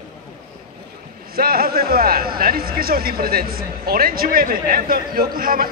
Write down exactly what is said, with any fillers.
さあ、ハゼムはなりつけ商品プレゼンツオレンジウェーブ&横浜